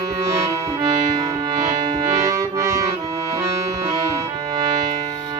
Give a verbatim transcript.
(no speech)